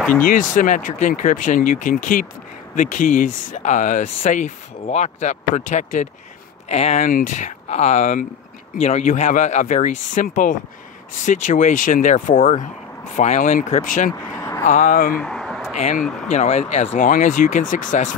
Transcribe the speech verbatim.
You can use symmetric encryption. You can keep the keys uh, safe, locked up, protected, and um, you know, you have a, a very simple situation. Therefore, file encryption, um, and you know, as, as long as you can successfully